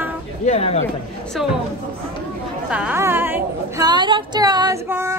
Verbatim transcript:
Yeah, I got a second. So, bye. Hi, Doctor Osborne.